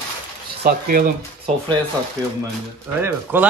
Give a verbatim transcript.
Saklayalım. Sofraya saklayalım bence. Öyle mi? Kolay